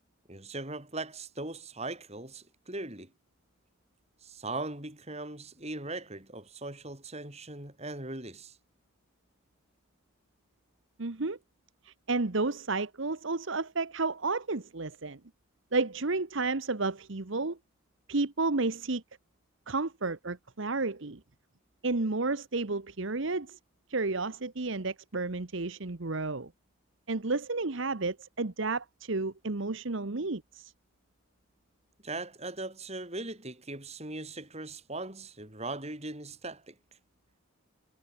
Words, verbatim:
Music reflects those cycles clearly. Sound becomes a record of social tension and release. Hmm. And those cycles also affect how audience listen. Like during times of upheaval, people may seek comfort or clarity. In more stable periods, curiosity and experimentation grow. And listening habits adapt to emotional needs. That adaptability keeps music responsive rather than static.